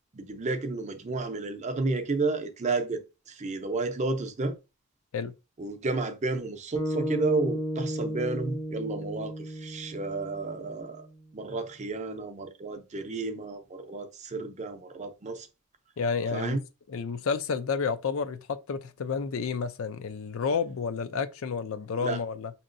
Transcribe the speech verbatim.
بيجيب لك انه مجموعه من الاغنياء كده اتلاقت في ذا وايت لوتس ده، حلو. وجمعت بينهم الصدفه كده، وتحصل بينهم يلا مواقف شا... مرات خيانه، مرات جريمه، مرات سرقه، مرات نصب. يعني يعني فاهم؟ المسلسل ده بيعتبر يتحط تحت بند ايه مثلا؟ الرعب ولا الاكشن ولا الدراما لا، ولا؟